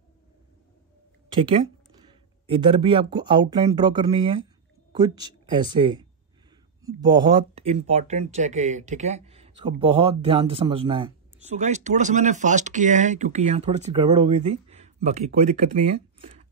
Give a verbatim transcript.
ठीक है। इधर भी आपको आउटलाइन ड्रॉ करनी है कुछ ऐसे। बहुत इंपॉर्टेंट चेक है ये, ठीक है, इसको बहुत ध्यान से समझना है। सो गाइस थोड़ा सा मैंने फास्ट किया है क्योंकि यहाँ थोड़ी सी गड़बड़ हो गई थी, बाकी कोई दिक्कत नहीं है।